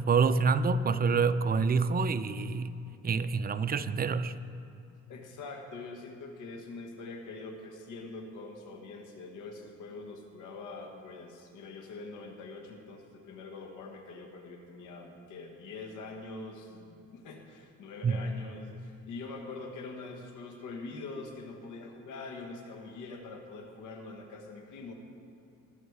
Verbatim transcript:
fue evolucionando con, su- con el hijo y, y, y ganó muchos enteros. Exacto, yo siento que es una historia que ha ido creciendo con su audiencia. Yo esos juegos los jugaba, pues, mira, yo soy del noventa y ocho, entonces el primer God of War me cayó cuando yo tenía, ¿qué? Diez años, nueve años, y yo me acuerdo que era uno de esos juegos prohibidos que no podía jugar, yo me escabullía para poder jugarlo en la casa de mi primo.